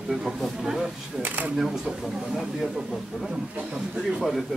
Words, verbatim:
Toplantılara, işte hem demo toplantılarına, diğer toplantılara, bugün faaliyetler